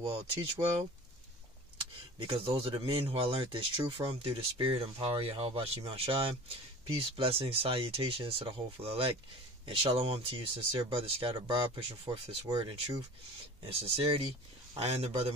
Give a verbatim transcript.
well, teach well, because those are the men who I learned this truth from through the Spirit and power of Yahweh Shema Shai. Peace, blessings, salutations to the hopeful elect, and shalom to you, sincere brothers scattered abroad, pushing forth this word in truth and sincerity. I am the brother